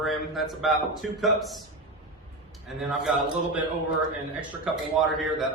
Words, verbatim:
That's about two cups. And then I've got a little bit over an extra cup of water here that